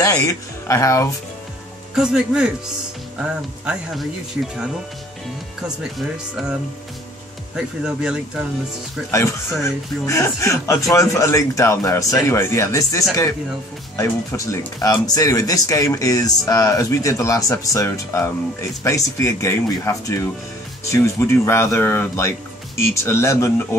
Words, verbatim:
Today, I have... Cosmic Moose! Um, I have a YouTube channel, mm-hmm. Cosmic Moose. Um, hopefully there'll be a link down in the description, I so if you want to see I'll try and put a link down there. So yes. Anyway, yeah, this, this that game... would be helpful. I will put a link. Um, so anyway, this game is, uh, as we did the last episode, um, it's basically a game where you have to choose, would you rather, like, eat a lemon or